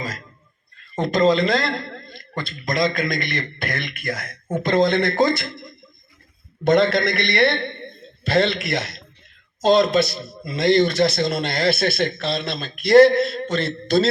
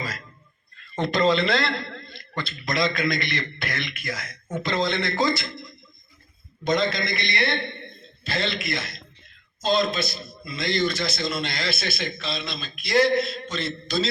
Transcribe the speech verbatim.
है। ऊपर वाले ने कुछ बड़ा करने के लिए फेल किया है। ऊपर वाले ने कुछ बड़ा करने के लिए फेल किया है और बस नई ऊर्जा से उन्होंने ऐसे ऐसे कारनामे किए, पूरी दुनिया